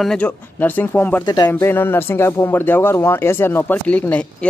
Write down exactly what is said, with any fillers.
ने जो nursing form भरते टाइम पे इन्होंने नर्सिंग का फॉर्म भर दिया होगा और वहाँ एस या नो पर क्लिक नहीं